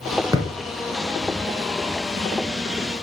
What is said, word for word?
(no speech)